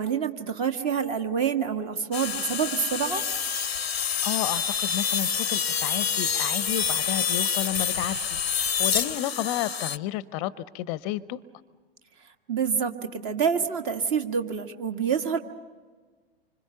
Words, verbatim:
حوالينا بتتغير فيها الألوان أو الأصوات بسبب السرعة؟ آه، أعتقد مثلًا صوت الإسعاف بيبقى عالي وبعدها بيوطى لمّا بتعدّي، هو ده ليه علاقة بقى بتغيير التردد كده زي الضوء؟ بالضبط كده، ده اسمه تأثير دوبلر وبيظهر